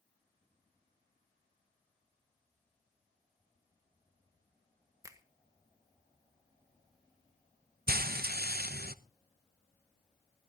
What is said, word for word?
(no speech)